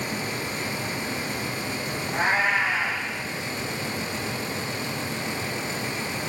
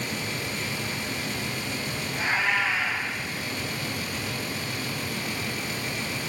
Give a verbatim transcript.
(no speech)